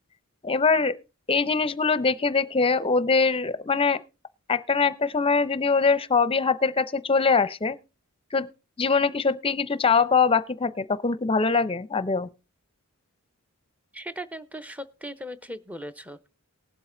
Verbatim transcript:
এবার এই জিনিসগুলো দেখে দেখে ওদের মানে একটা না একটা সময় যদি ওদের সবই হাতের কাছে চলে আসে, তো জীবনে কি সত্যি কিছু চাওয়া পাওয়া বাকি থাকে? তখন কি ভালো লাগে আদেও? সেটা কিন্তু সত্যিই তুমি ঠিক বলেছো।